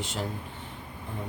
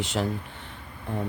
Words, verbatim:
Um,